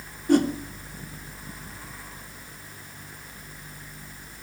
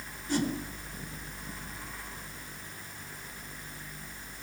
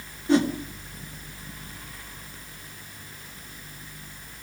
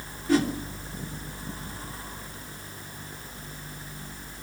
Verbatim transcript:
(no speech)